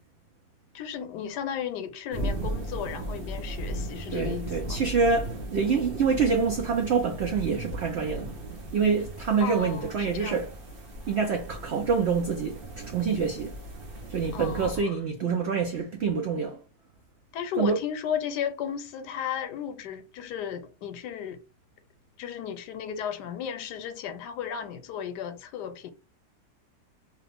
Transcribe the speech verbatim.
就是你相当于你去里面工作，然后一边学习，是这个意思吗？对对，其实因因为这些公司他们招本科生也是不看专业的嘛，因为他们认为你的专业知识应该在考证中自己重新学习，就你本科，所以你你读什么专业其实并不重要。但是我听说这些公司它入职就是你去，就是你去那个叫什么面试之前，他会让你做一个测评。